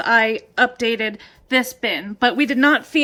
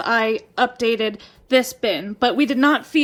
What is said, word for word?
I updated this bin, but we did not feel